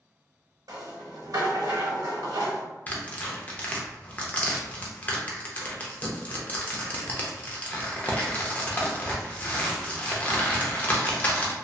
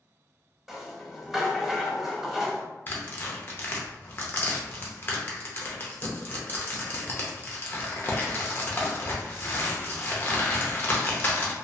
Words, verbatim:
(no speech)